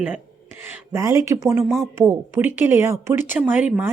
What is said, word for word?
இல்லை. வேலைக்கு போகணுமா போ, பிடிக்கலையா பிடிச்ச மாதிரி மா